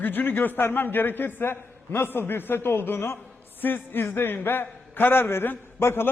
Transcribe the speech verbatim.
Gücünü göstermem gerekirse nasıl bir set olduğunu siz izleyin ve karar verin. Bakalım.